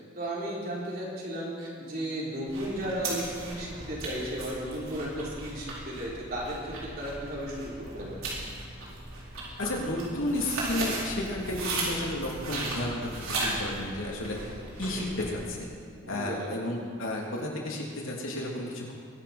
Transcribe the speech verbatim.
তো আমি জানতে চাচ্ছিলাম যে নতুন যারা স্কিল শিখতে চাইছে বা নতুন কোনো একটা স্কিল শিখতে চাইছে তাদের ক্ষেত্রে তারা কিভাবে শুরু করতে পারে? আচ্ছা, নতুন স্কিল শেখার ক্ষেত্রে কিন্তু আসলে লক্ষ্য নির্ধারণ করতে খুব ইম্পর্টেন্ট যে আসলে কি শিখতে চাচ্ছে আ এবং আ কোথা থেকে শিখতে চাচ্ছে সেরকম কিছু